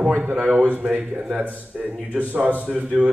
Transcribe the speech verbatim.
point that I always make, and that's, and you just saw Stu do it.